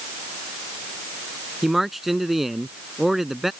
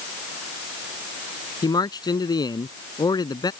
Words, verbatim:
He marched into the inn, ordered the best